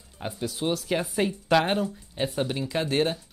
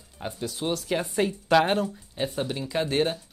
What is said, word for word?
As pessoas que aceitaram essa brincadeira